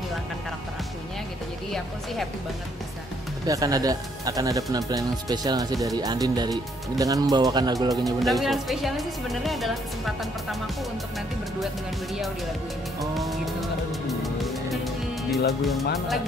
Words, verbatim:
menghilangkan karakter akunya gitu. Jadi aku sih happy banget bisa. Tapi akan ada akan ada penampilan yang spesial nggak sih dari Andin dari dengan membawakan lagu-lagunya Bunda Ivo? Penampilan spesialnya sih sebenarnya adalah kesempatan pertamaku untuk nanti berduet dengan beliau di lagu ini. Oh, gitu. Di lagu yang mana? Lagu